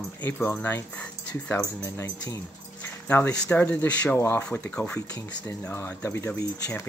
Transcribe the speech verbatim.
April ninth, two thousand nineteen. Now, they started the show off with the Kofi Kingston uh, W W E Champion